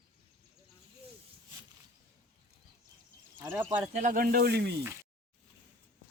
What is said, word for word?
अरे परस्याला गंडवली मी.